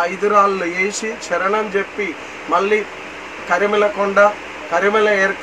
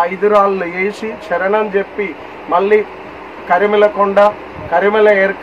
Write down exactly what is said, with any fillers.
ఐదురాళ్ళు వేసి శరణం చెప్పి మళ్ళీ కరిమెల కొండ కరిమెల